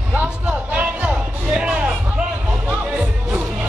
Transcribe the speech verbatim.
Last up, back up. Yeah.